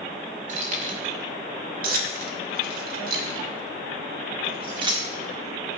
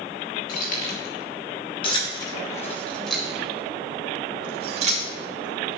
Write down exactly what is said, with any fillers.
(no speech)